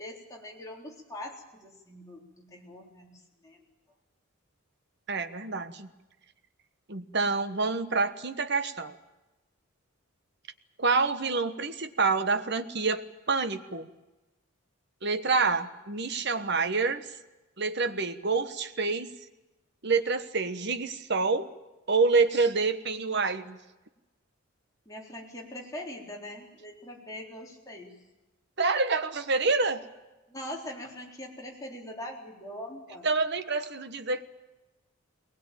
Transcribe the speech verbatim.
esse também virou um dos clássicos, assim, do, do terror, né, no cinema. É verdade. Então, vamos para a quinta questão. Qual o vilão principal da franquia Pânico? Letra A, Michael Myers. Letra B, Ghostface. Letra C, Jigsaw. Ou letra D, Pennywise? Minha franquia preferida, né? Letra B, Ghostface. Sério que é a tua preferida? Nossa, é a minha franquia preferida da vida. Eu amo. Então eu nem preciso dizer